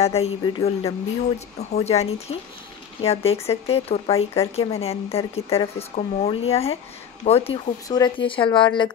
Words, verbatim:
ज़्यादा ये वीडियो लंबी हो हो जानी थी। ये आप देख सकते हैं तुरपाई करके मैंने अंदर की तरफ इसको मोड़ लिया है। बहुत ही खूबसूरत ये शलवार लगती